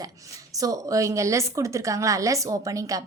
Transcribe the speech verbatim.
so இங்கே less கொடுத்துருக்காங்களா, less opening capital